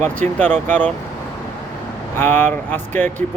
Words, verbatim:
আমার চিন্তারও কারণ। আর আজকে কি